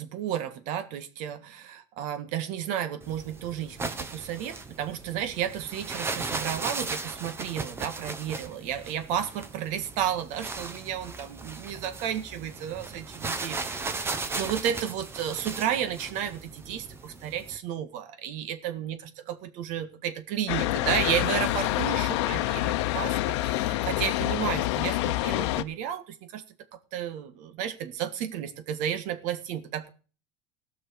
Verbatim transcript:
сборов, да, то есть, э, а, даже не знаю, вот, может быть, тоже есть какой-то совет, потому что, знаешь, я-то с вечера всё собрала, вот это смотрела, да, проверила, я я паспорт пролистала, да, что у меня он там не заканчивается, да, с этим всем. Но вот это вот, э, с утра я начинаю вот эти действия повторять снова, и это, мне кажется, какой-то уже какая-то клиника, да. Я и в аэропорту пишу проверила паспорт, хотя я понимаю, что я столько его проверяла, то есть, мне кажется, это как-то, э, знаешь, какая-то зацикленность, такая заезженная пластинка, так